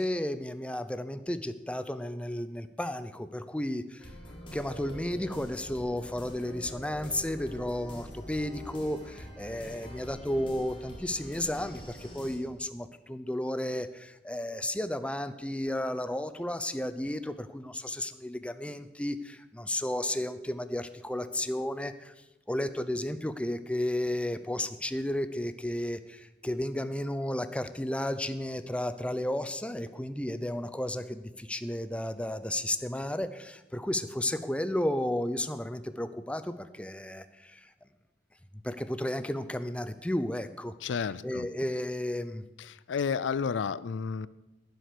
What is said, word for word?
mi ha mi ha veramente gettato nel nel nel panico, per cui ho chiamato il medico, adesso farò delle risonanze, vedrò un ortopedico, ehm, mi ha dato tantissimi esami perché poi io insomma ho tutto un dolore, ehm, sia davanti alla rotula, sia dietro, per cui non so se sono i legamenti, non so se è un tema di articolazione. Ho letto ad esempio che che può succedere che che che venga meno la cartilagine tra tra le ossa e quindi ed è una cosa che è difficile da da da sistemare, per cui se fosse quello io sono veramente preoccupato perché perché potrei anche non camminare più, ecco. Certo. E, ehm Ehm, allora, mhmm